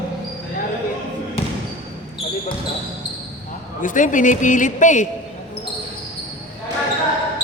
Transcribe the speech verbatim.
Gusto yung pinipilit pa eh.